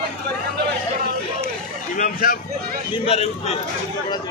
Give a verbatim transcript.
ইমাম সাহেব মিম্বারে উঠবে।